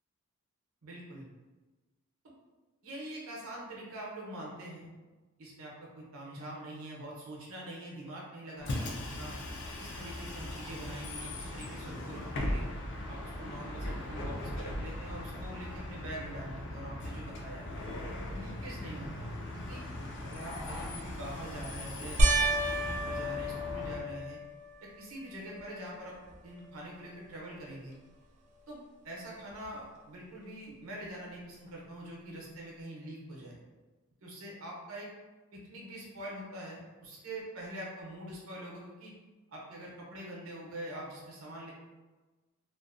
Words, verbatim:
बिल्कुल। तो यही एक आसान तरीका आप लोग मानते हैं। इसमें आपका कोई तामझाम नहीं है, बहुत सोचना नहीं है, दिमाग नहीं लगाना है कि हाँ, इस तरीके से हम चीज़ें बनाएँगे, इस तरीके से उसको रखेंगे। आप उसको नॉर्मल से बॉक्स में रख लेते हैं और उसको लेके अपने बैग में डाल देते हैं और आपने जो बताया, वो किस नहीं है कि अगर आप कहीं भी बाहर जा रहे हैं, छुट्टी पर जा रहे हैं, स्कूल जा रहे हैं या किसी भी जगह पर जहाँ पर आप इन खाने को लेके ट्रैवल करेंगे, तो ऐसा खाना बिल्कुल भी मैं ले जाना नहीं पसंद करता हूँ जो कि रास्ते में कहीं लीक हो जाए। कि उससे आपका एक पिकनिक भी स्पॉइल होता है, उसके पहले आपका मूड स्पॉइल होगा क्योंकि आपके अगर कपड़े गंदे हो गए, आप जिसमें सामान ले